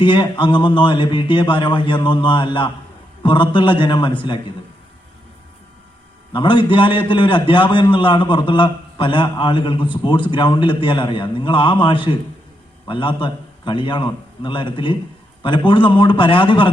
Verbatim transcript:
T A അംഗമെന്നോ അല്ലെ P T A ഭാരവാഹി എന്നൊന്നോ അല്ല പുറത്തുള്ള ജനം മനസ്സിലാക്കിയത്. നമ്മുടെ വിദ്യാലയത്തിലെ ഒരു അധ്യാപകൻ എന്നുള്ളതാണ് പുറത്തുള്ള പല ആളുകൾക്കും സ്പോർട്സ് ഗ്രൗണ്ടിൽ എത്തിയാൽ അറിയാം. നിങ്ങൾ ആ മാഷ് വല്ലാത്ത കളിയാണോ എന്നുള്ള തരത്തിൽ പലപ്പോഴും നമ്മോട് പരാതി പറഞ്ഞു.